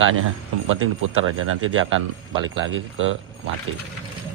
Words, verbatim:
makanya penting diputar aja, nanti dia akan balik lagi ke mati.